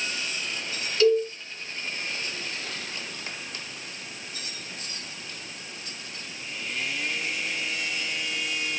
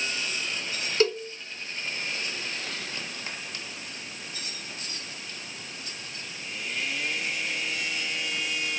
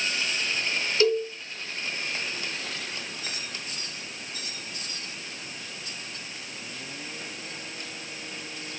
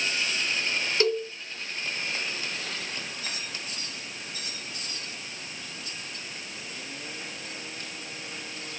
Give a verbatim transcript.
(no speech)